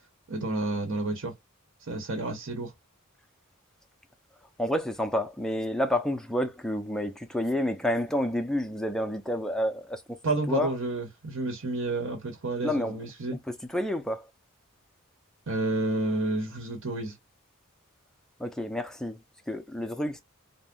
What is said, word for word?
euh, dans la, dans la voiture. Ça, ça a l'air assez lourd. En vrai, c'est sympa. Mais là, par contre, je vois que vous m'avez tutoyé, mais qu'en même temps, au début, je vous avais invité à, à- à ce qu'on se Pardon, pardon, tutoie. je, je me suis mis euh, un peu trop à Non, l'aise, mais vous on, on m'excusez. peut se tutoyer ou pas? Euh, je vous autorise. Ok, merci. Parce que le truc,